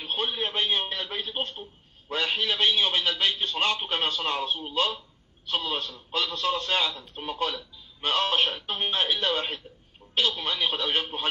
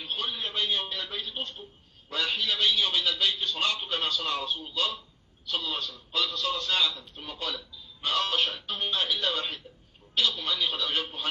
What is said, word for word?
الخل بيني وبين البيت طفت ويحيل بيني وبين البيت صنعت كما صنع رسول الله صلى الله عليه وسلم. قال فصار ساعة ثم قال ما أرى شأنهما إلا واحدة أريدكم أني قد أوجبت